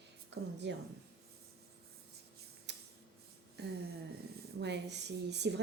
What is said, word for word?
comment dire, euh, ouais, c'est vrai.